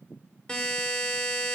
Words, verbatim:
(no speech)